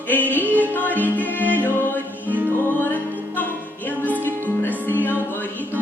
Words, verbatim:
ryto rytėlio ryto ratuto vienas kitu prasiaugo ryto